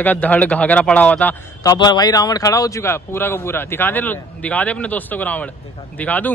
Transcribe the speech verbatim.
का धड़ घाघरा पड़ा हुआ था। तो अब भाई रावण खड़ा हो चुका है पूरा का पूरा। दिखा दे दिखा दे अपने दोस्तों को रावण दिखा दूं।